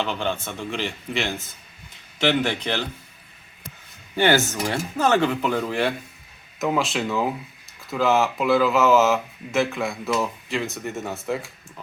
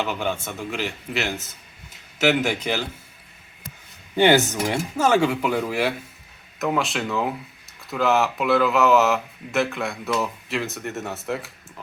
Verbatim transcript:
wraca do gry, więc ten dekiel nie jest zły, no ale go wypoleruję tą maszyną, która polerowała dekle do dziewięćset jedenastek.